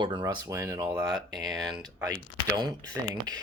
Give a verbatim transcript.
Corbin Russ win and all that, and I don't think